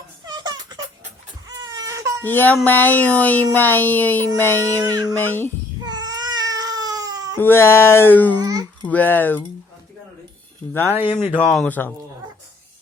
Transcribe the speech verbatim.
Yummy, yummy, yummy, yummy. Wow, wow. That is not wrong, sir.